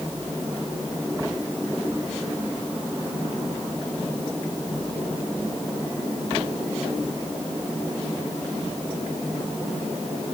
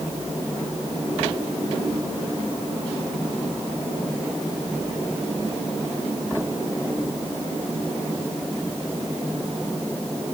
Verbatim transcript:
(no speech)